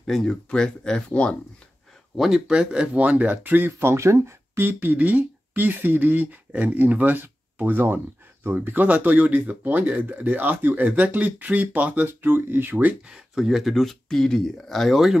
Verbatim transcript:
then you press F one. When you press F one, there are three functions, P P D, P C D, and inverse boson. So because I told you this is the point, they ask you exactly three passes through each week, so you have to do P D. I always